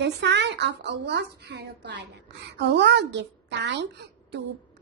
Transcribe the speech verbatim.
The sign of Allah subhanahu wa ta'ala. Allah gives time to